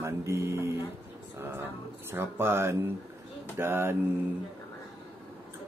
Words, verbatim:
mandi, um, sarapan dan